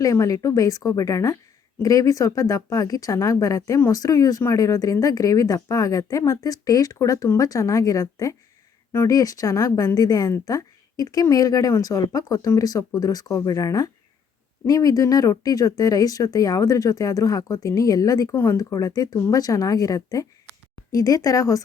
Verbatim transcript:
ಫ್ಲೇಮಲ್ಲಿಟ್ಟು ಬೇಯಿಸ್ಕೊಬಿಡೋಣ. Gravy ಸ್ವಲ್ಪ ದಪ್ಪ ಆಗಿ ಚೆನ್ನಾಗಿ ಬರುತ್ತೆ. ಮೊಸರು ಯೂಸ್ ಮಾಡಿರೋದ್ರಿಂದ ಗ್ರೇವಿ ದಪ್ಪ ಆಗುತ್ತೆ ಮತ್ತು ಟೇಸ್ಟ್ ಕೂಡ ತುಂಬ ಚೆನ್ನಾಗಿರುತ್ತೆ. ನೋಡಿ ಎಷ್ಟು ಚೆನ್ನಾಗಿ ಬಂದಿದೆ ಅಂತ. ಇದಕ್ಕೆ ಮೇಲ್ಗಡೆ ಒಂದು ಸ್ವಲ್ಪ ಕೊತ್ತಂಬರಿ ಸೊಪ್ಪು ಉದುರಿಸ್ಕೊಬಿಡೋಣ. ನೀವು ಇದನ್ನು ರೊಟ್ಟಿ ಜೊತೆ, ರೈಸ್ ಜೊತೆ, ಯಾವುದ್ರ ಜೊತೆ ಆದರೂ ಹಾಕೋತೀನಿ, ಎಲ್ಲದಕ್ಕೂ ಹೊಂದ್ಕೊಳ್ಳುತ್ತೆ, ತುಂಬ ಚೆನ್ನಾಗಿರುತ್ತೆ. ಇದೇ ಥರ ಹೊಸ